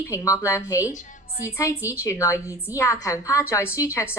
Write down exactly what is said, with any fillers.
屏幕亮起，是妻子傳來兒子阿強趴在書桌上